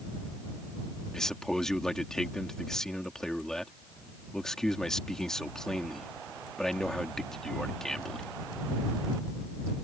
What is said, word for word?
I suppose you would like to take them to the casino to play roulette? Well, excuse my speaking so plainly, but I know how addicted you are to gambling.